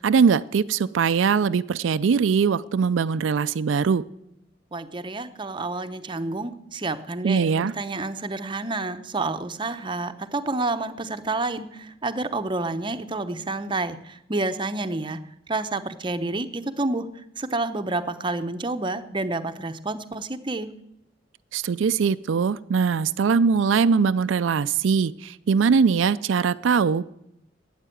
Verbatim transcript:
Ada nggak tips supaya lebih percaya diri waktu membangun relasi baru? Wajar ya kalau awalnya canggung, siapkan deh Iya ya. pertanyaan sederhana soal usaha atau pengalaman peserta lain agar obrolannya itu lebih santai. Biasanya nih ya, rasa percaya diri itu tumbuh setelah beberapa kali mencoba dan dapat respons positif. Setuju sih itu. Nah, setelah mulai membangun relasi, gimana nih ya cara tahu?